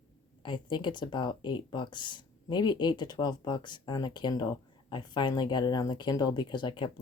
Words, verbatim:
I think it's about eight bucks, maybe eight to twelve bucks on a Kindle. I finally got it on the Kindle because I kept